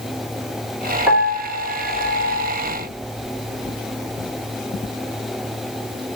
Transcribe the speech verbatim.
(no speech)